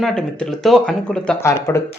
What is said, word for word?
నాటి మిత్రులతో అనుకూలత ఏర్పడు